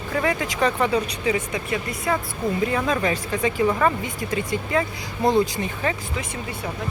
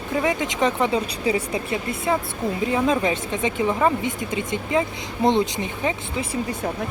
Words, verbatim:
Креветочка Еквадор чотириста п'ятдесят, скумбрія норвезька за кілограм двісті тридцять п'ять, молочний хек сто сімдесят.